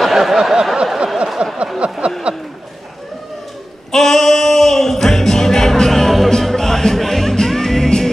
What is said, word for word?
Oh,